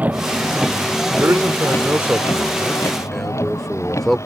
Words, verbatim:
There isn't a milk up. And go for a